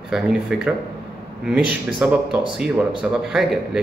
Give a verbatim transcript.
فاهمين الفكرة؟ مش بسبب تقصير ولا بسبب حاجة،